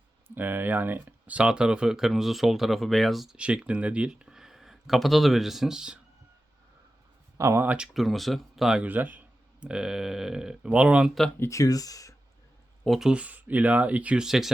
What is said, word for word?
Ee, yani sağ tarafı kırmızı, sol tarafı beyaz şeklinde değil. Kapatabilirsiniz. Ama açık durması daha güzel. Ee, Valorant'ta iki yüz otuz ila iki yüz seksen